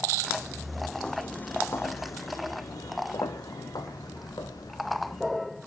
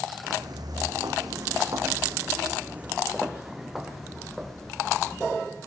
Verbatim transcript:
(no speech)